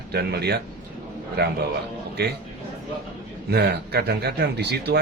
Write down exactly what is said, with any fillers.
dan melihat Rambhawa. Oke. Nah, kadang-kadang di situ